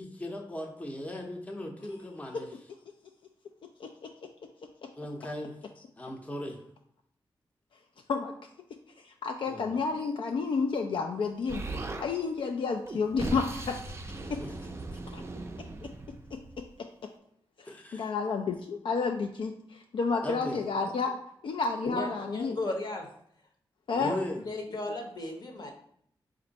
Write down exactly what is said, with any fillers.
Kira God punya ni cakap tim ke mana? Langkai, I'm sorry. Aku kan nyari kan ini ni jam berdi, ini jadi tiup di mata. Dah alam bici, alam bici, demokrasi kerja, ini hari hari. Yang Korea, eh? Dia jual baby mat.